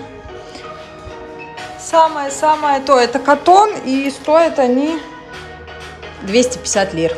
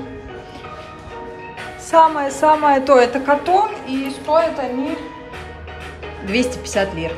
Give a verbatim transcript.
Самое-самое то, это катон, и стоят они двести пятьдесят лир.